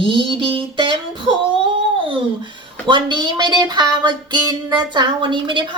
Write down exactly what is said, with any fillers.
ดีดีเต็มพุงวันนี้ไม่ได้พามากินนะจ๊ะวันนี้ไม่ได้พา